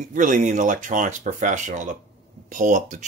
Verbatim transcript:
You really need an electronics professional to pull up the